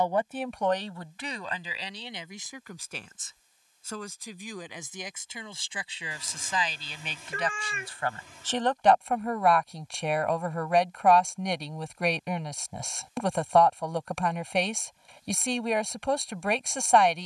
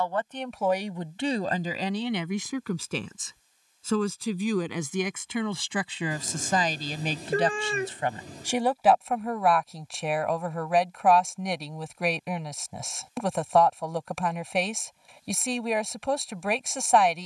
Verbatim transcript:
what the employee would do under any and every circumstance, so as to view it as the external structure of society and make deductions from it. She looked up from her rocking chair over her Red Cross knitting with great earnestness, with a thoughtful look upon her face. You see, we are supposed to break society